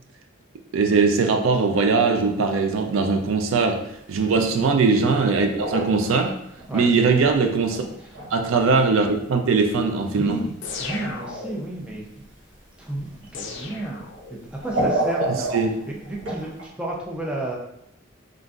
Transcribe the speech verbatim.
Et ces ces rapports au voyage ou par exemple dans un concert, je vois souvent des gens être dans un concert, mais Ouais. ils regardent le concert à travers leur écran de téléphone en filmant. Oui, je sais, oui, mais après ça sert, C'est vu vu que tu tu t'auras trouvé la